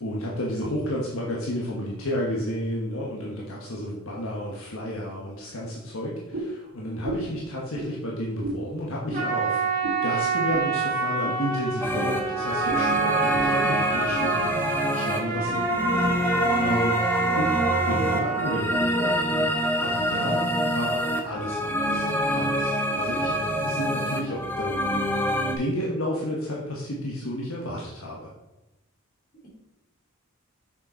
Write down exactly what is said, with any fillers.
Und habe dann diese Hochglanzmagazine vom Militär gesehen, ne? Und dann, dann gab es da so Banner und Flyer und das ganze Zeug. Und dann habe ich mich tatsächlich bei denen beworben und habe mich ja auf das Bewerbungsverfahren dann intensiv vorbereitet. Das heißt, ich habe schon schreiben lassen. Zeit passiert, die ich so nicht erwartet habe.